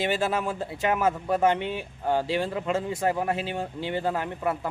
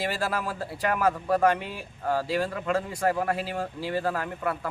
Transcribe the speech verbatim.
निवेदनाच्या मार्फत आम्ही देवेंद्र फडणवीस साहेबांना हे निवेदन आम्ही प्रांत